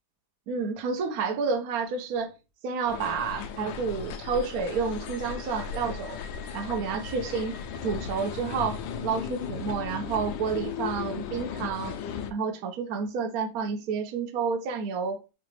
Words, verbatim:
嗯，糖醋排骨的话，就是先要把排骨焯水，用葱姜蒜料酒，然后给它去腥，煮熟之后捞出浮沫，然后锅里放冰糖，然后炒出糖色，再放一些生抽、酱油，